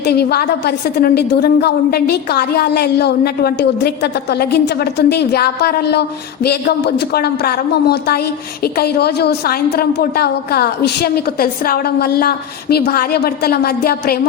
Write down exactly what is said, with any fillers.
వివాద పరిస్థితి నుండి దూరంగా ఉండండి. కార్యాలయాల్లో ఉన్నటువంటి ఉద్రిక్తత తొలగించబడుతుంది. వ్యాపారాల్లో వేగం పుంజుకోవడం ప్రారంభమవుతాయి. ఇక ఈరోజు సాయంత్రం పూట ఒక విషయం మీకు తెలిసి రావడం వల్ల మీ భార్య భర్తల మధ్య ప్రేమ